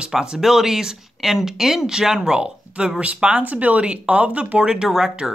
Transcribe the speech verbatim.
responsibilities, and in general, the responsibility of the board of directors